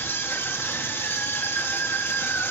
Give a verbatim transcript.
(no speech)